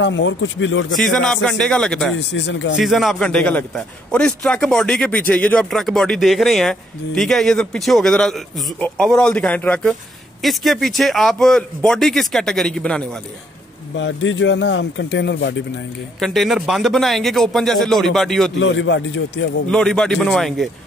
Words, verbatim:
हम और कुछ भी लोड करते हैं। सीजन आपका अंडे का लगता है? सीजन का सीजन आपका अंडे का लगता है। और इस ट्रक बॉडी के पीछे, ये जो आप ट्रक बॉडी देख रहे हैं, ठीक है, ये पीछे हो गया, जरा ओवरऑल दिखाएं ट्रक। इसके पीछे आप बॉडी किस कैटेगरी की बनाने वाले हैं? बॉडी जो है ना, हम कंटेनर बॉडी बनाएंगे। कंटेनर बंद बनाएंगे कि ओपन, जैसे लोरी बॉडी होती है? लोरी बॉडी जो होती है वो लोरी बॉडी बनवाएंगे।